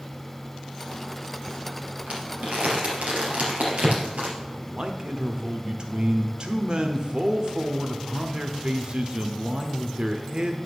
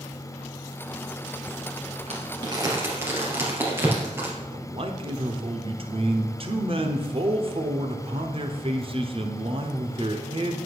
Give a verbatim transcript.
Like interval between two men fall forward upon their faces and lie with their heads